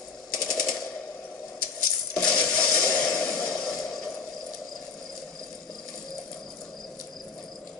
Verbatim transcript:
(no speech)